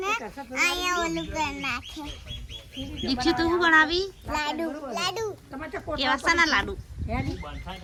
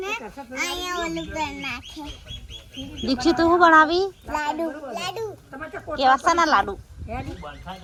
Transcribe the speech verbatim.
અહીંયા ઓલું કર નાખે દીક્ષિત હું બનાવી લાડુ લાડુ કેવા સાના લાડુ